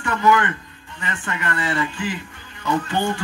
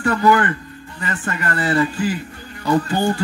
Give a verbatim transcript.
amor nessa galera aqui, ao ponto